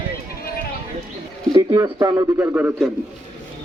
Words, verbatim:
দ্বিতীয় স্থান অধিকার করেছেন।